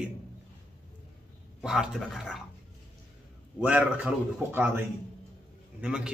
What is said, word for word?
وحارتبا كراها weerarkan uu ku qaaday nimankii